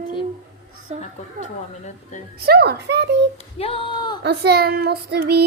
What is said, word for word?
Typ så. Det har gått två minuter. Så, färdigt! Ja! Och sen måste vi